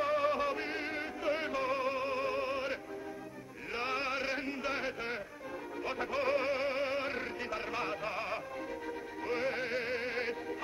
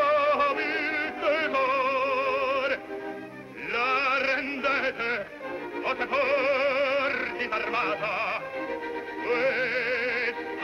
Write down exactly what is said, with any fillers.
La rendete o se pur disarmata